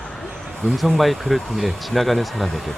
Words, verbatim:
음성 마이크를 통해 지나가는 사람에게